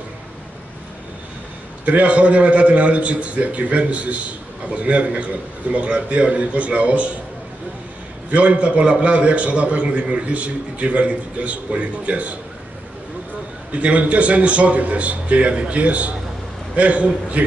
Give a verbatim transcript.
Τρία χρόνια μετά την ανάληψη της διακυβέρνησης από τη Νέα Δημοκρατία, ο ελληνικός λαός βιώνει τα πολλαπλά διέξοδα που έχουν δημιουργήσει οι κυβερνητικές πολιτικές. Οι κοινωνικές ανισότητες και οι αδικίες έχουν